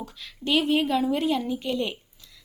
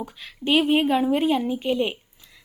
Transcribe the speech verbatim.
D V Ganvir यांनी केले.